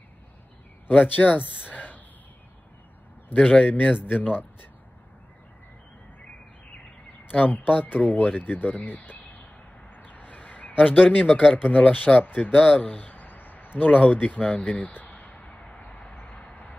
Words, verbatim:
La ceas deja e miez de noapte. Am patru ore de dormit. Aș dormi măcar până la șapte, dar nu la odihnă am venit.